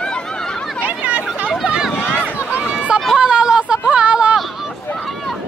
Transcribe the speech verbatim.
十破啦落，十破啊落。